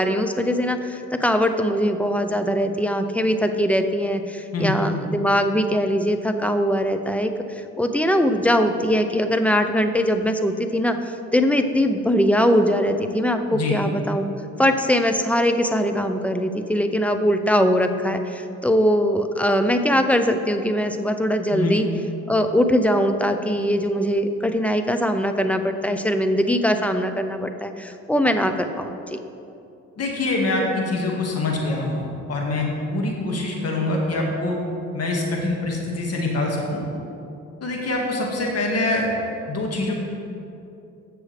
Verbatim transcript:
रही हूँ, उस वज़ह से ना थकावट तो मुझे बहुत ज़्यादा रहती है, आँखें भी थकी रहती हैं हुँ, या हुँ। दिमाग भी कह लीजिए थका हुआ रहता है। एक होती है ना ऊर्जा होती है कि अगर मैं आठ घंटे जब मैं सोती थी ना, दिन में इतनी बढ़िया ऊर्जा रहती थी, मैं आपको जी। क्या बताऊँ। फट से मैं सारे के सारे काम कर लेती थी, लेकिन अब उल्टा हो रखा है। तो अ, मैं क्या कर सकती हूँ कि मैं सुबह थोड़ा हुँ। जल्दी अ, उठ जाऊँ ताकि ये जो मुझे कठिनाई का सामना करना पड़ता है, शर्मिंदगी का सामना करना पड़ता है, वो मैं ना कर पाऊँ? जी। देखिए, मैं आपकी चीज़ों को समझ गया हूँ और मैं पूरी कोशिश करूँगा कि आपको मैं इस कठिन परिस्थिति से निकाल सकूँ। तो देखिए, आपको सबसे पहले दो चीज़ों